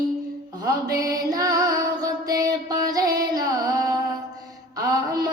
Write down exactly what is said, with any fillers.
হবে না, হতে পারে না।